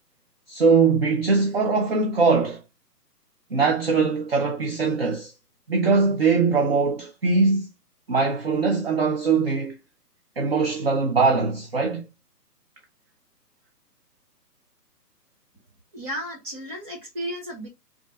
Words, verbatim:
So, beaches are often called natural therapy centers because they promote peace, mindfulness, and also the emotional balance, right? Yeah, children's experience a big